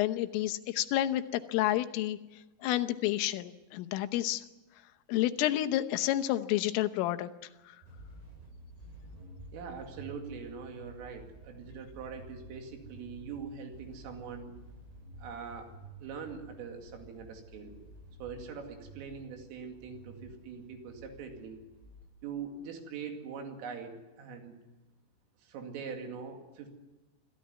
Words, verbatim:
when it is explained with the clarity and the patient, and that is literally the essence of digital product. Yeah, absolutely. You know, you're right. A digital product is basically you helping someone uh, learn at a, something at a scale. So instead of explaining the same thing to fifty people separately, you just create one guide, and from there, you know,